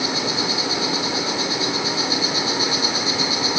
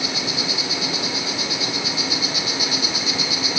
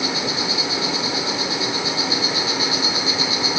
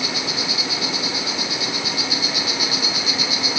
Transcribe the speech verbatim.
(no speech)